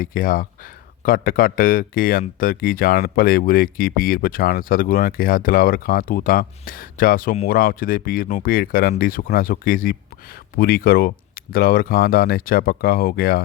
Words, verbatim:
ਕਿਹਾ। ਘੱਟ ਘੱਟ ਕੇ ਅੰਤਰ ਕੀ ਜਾਣ, ਭਲੇ ਬੁਰੇ ਕੀ ਪੀਰ ਪਛਾਣ। ਸਤਿਗੁਰਾਂ ਨੇ ਕਿਹਾ, ਦਿਲਾਵਰ ਖਾਂ ਤੂੰ ਤਾਂ ਚਾਰ ਸੌ ਮੋਹਰਾਂ ਉੱਚਦੇ ਪੀਰ ਨੂੰ ਭੇਟ ਕਰਨ ਦੀ ਸੁਖਨਾ ਸੁੱਖੀ ਸੀ, ਪੂਰੀ ਕਰੋ। ਦਿਲਾਵਰ ਖਾਂ ਦਾ ਨਿਸ਼ਚਾ ਪੱਕਾ ਹੋ ਗਿਆ।